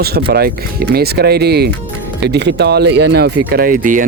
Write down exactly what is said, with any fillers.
ons gebruik. Mense kry die die digitale ene of jy kry die